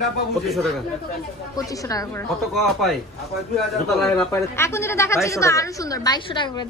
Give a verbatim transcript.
পঁচিশশো টাকা পঁচিশশো টাকা করে কত কো পাই এখন যেটা দেখাচ্ছি কিন্তু আরো সুন্দর বাইশশো টাকা করে